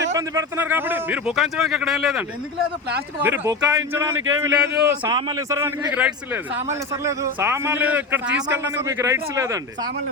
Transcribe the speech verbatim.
ఇబ్బంది పెడుతున్నారు కాబట్టి మీరు బుకాయించడానికి అక్కడ ఏం లేదండి. మీరు బుకాయించడానికి ఏమి లేదు, సామాన్లు ఇసరడానికి మీకు రైట్స్ లేదు, సామాన్లు ఇక్కడ తీసుకెళ్ళడానికి మీకు రైట్స్ లేదండి.